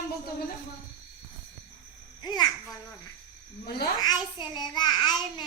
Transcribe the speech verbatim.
বলতে বলো না, বলো না, বলো আই ছেলেরা আই